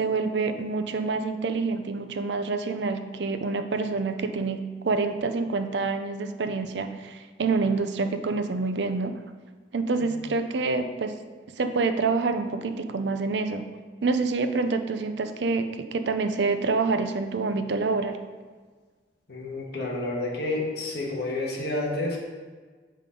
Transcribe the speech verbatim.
se vuelve mucho más inteligente y mucho más racional que una persona que tiene cuarenta, cincuenta años de experiencia en una industria que conoce muy bien, ¿no? Entonces creo que pues se puede trabajar un poquitico más en eso. No sé si de pronto tú sientas que, que, que también se debe trabajar eso en tu ámbito laboral. Mm, claro, la verdad que sí, como yo decía antes.